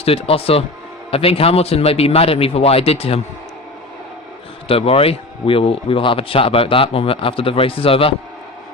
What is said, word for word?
Also, I think Hamilton might be mad at me for what I did to him. Don't worry, we will we will have a chat about that when we're, after the race is over.